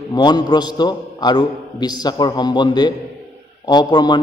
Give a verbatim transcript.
মনভ্ৰষ্ট আৰু বিশ্বাসৰ সম্বন্ধে অপ্ৰমাণিত